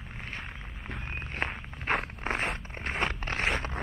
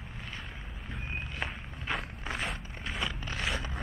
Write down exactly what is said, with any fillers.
(no speech)